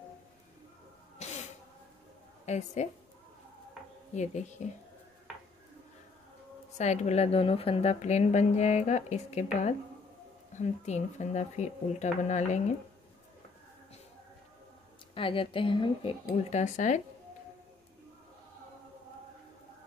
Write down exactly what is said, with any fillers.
ऐसे ये देखिए साइड वाला दोनों फंदा प्लेन बन जाएगा। इसके बाद हम तीन फंदा फिर उल्टा बना लेंगे। आ जाते हैं हम फिर उल्टा साइड।